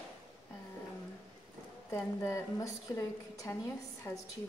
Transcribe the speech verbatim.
Um, then the musculocutaneous has two